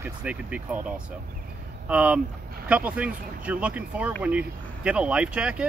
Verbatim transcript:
they could be called also. Um, couple things you're looking for when you get a life jacket.